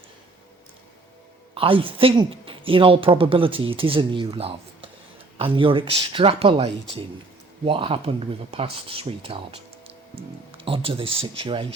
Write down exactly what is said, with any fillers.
I think, in all probability, it is a new love, and you're extrapolating what happened with a past sweetheart onto this situation.